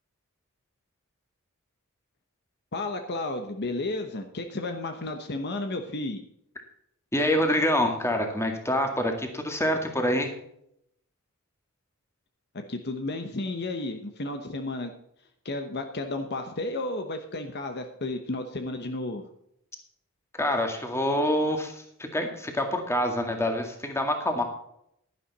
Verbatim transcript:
Fala, Cláudio, beleza? O que que você vai arrumar final de semana, meu filho? E aí, Rodrigão, cara, como é que tá? Por aqui tudo certo e por aí? Aqui tudo bem, sim. E aí, no final de semana, quer, vai- quer dar um passeio ou vai ficar em casa esse final de semana de novo? Cara, acho que eu vou ficar, ficar por casa, né? Às vezes tem que dar uma acalmada.